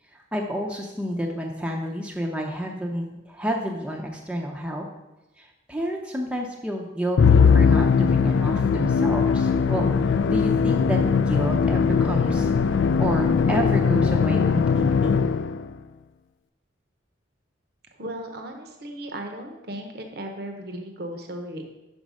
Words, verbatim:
I've also seen that when families rely heavily heavily on external help, parents sometimes feel guilty for not doing enough themselves. Well, do you think that guilt ever comes or ever goes away completely? Well, honestly, I don't think it ever really goes away.